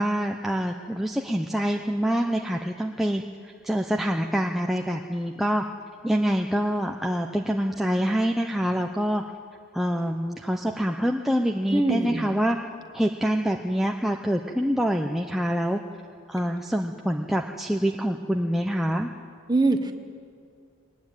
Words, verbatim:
ว่าเอ่อรู้สึกเห็นใจคุณมากเลยค่ะที่ต้องไปเจอสถานการณ์อะไรแบบนี้ก็ยังไงก็เอ่อเป็นกำลังใจให้นะคะแล้วก็เอ่อขอสอบถามเพิ่มเติมอีกนิอืดได้ไหมคะม ว่าเหตุการณ์แบบเนี้ยค่ะเกิดขึ้นบ่อยไหมคะแล้วเอ่อส่งผลกับชีวิตของคุณไหมคะอืม